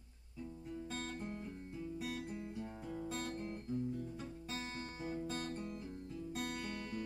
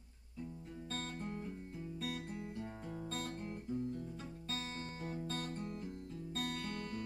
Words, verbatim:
(no speech)